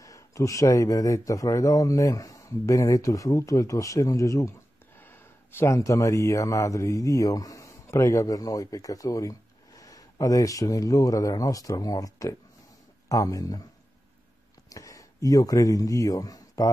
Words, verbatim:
Tu sei benedetta fra le donne, benedetto il frutto del tuo seno, Gesù. Santa Maria, Madre di Dio, prega per noi peccatori, adesso e nell'ora della nostra morte. Amen. Io credo in Dio,